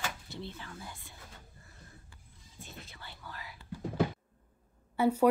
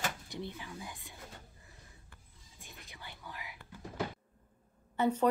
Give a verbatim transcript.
Jimmy found this. Let's see if we can find more. Unfortunately,